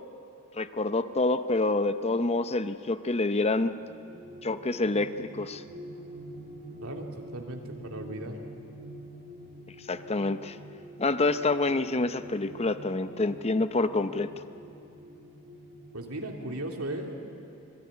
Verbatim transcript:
recordó todo, pero de todos modos eligió que le dieran choques eléctricos. Claro, totalmente, para olvidar. Exactamente. Ah, todo está buenísimo esa película también, te entiendo por completo. Pues mira, curioso, ¿eh?